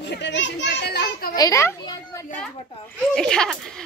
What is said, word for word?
এটা এটা